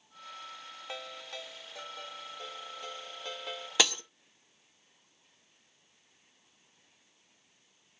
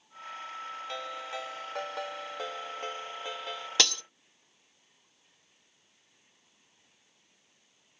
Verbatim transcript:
(no speech)